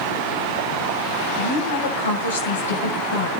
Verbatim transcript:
We might accomplish these different goals.